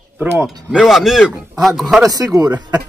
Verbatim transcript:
Pronto. Meu amigo. Agora segura.